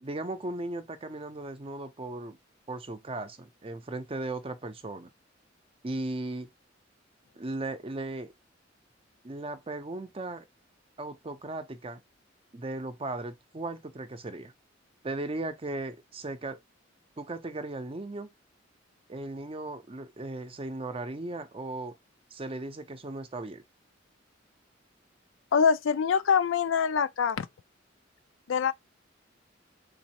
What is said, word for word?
Digamos que un niño está caminando desnudo por, por su casa, enfrente de otra persona. Y le, le, la pregunta autocrática de los padres, ¿cuál tú crees que sería? Te diría que se, ca- tú castigarías al niño, el niño eh, se ignoraría o se le dice que eso no está bien. O sea, si el niño camina en la casa de la